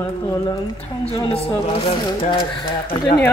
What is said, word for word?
Walang tanjong na sobrang